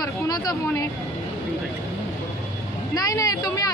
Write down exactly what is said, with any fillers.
कुणाचा फोन आहे? नाही नाही तुम्ही